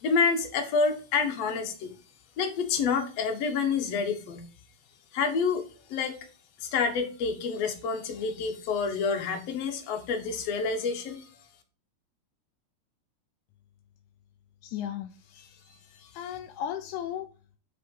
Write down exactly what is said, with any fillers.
demands effort and honesty, like which not everyone is ready for. Have you like started taking responsibility for your happiness after this realization? Yeah. And also,